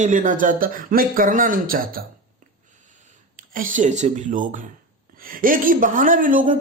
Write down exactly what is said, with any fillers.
लेना चाहता, मैं करना नहीं चाहता। ऐसे ऐसे भी लोग हैं। एक ही बहाना भी लोगों